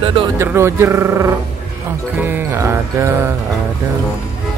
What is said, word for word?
Dojer dojer. Oke, nggak ada, nggak ada.